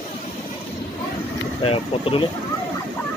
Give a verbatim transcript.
Saya foto dulu.